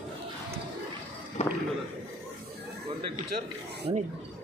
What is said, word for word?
contact picture आणि